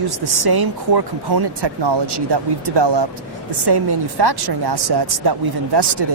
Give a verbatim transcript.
use the same core component technology that we've developed, the same manufacturing assets that we've invested in.